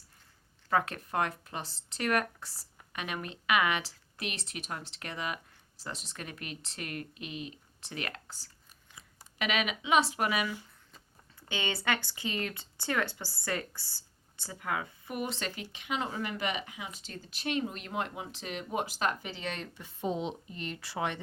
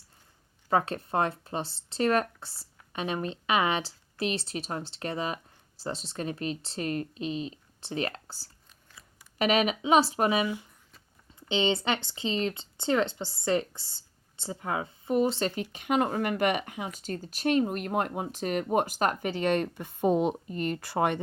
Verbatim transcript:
bracket five plus two x, and then we add these two times together, so that's just going to be two e to the x. And then last one then is x cubed two x plus six to the power of four. So if you cannot remember how to do the chain rule, you might want to watch that video before you try the